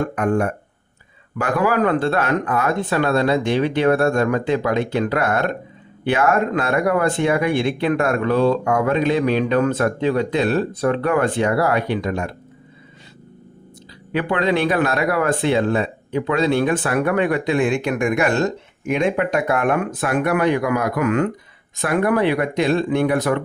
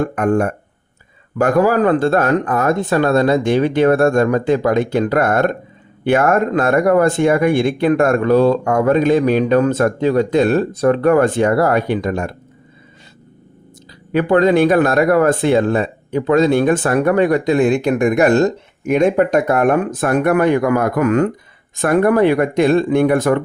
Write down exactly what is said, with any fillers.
அல்ல. பகவான் வந்துதான் ஆதி சனாதன தேவி தேவதா தர்மத்தை படைக்கின்றார். யார் நரகவாசியாக இருக்கின்றார்களோ அவர்களே மீண்டும் சத்தியுகத்தில் சொர்க்கவாசியாக ஆகின்றனர். இப்பொழுது நீங்கள் நரகவாசி அல்ல, இப்பொழுது நீங்கள் சங்கம யுகத்தில் இருக்கின்றீர்கள். இடைப்பட்ட காலம் சங்கம யுகமாகும். சங்கம யுகத்தில் நீங்கள் சொர்க்க